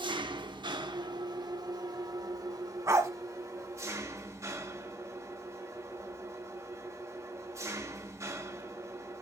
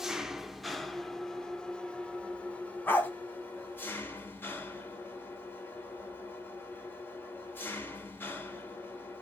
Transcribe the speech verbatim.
(no speech)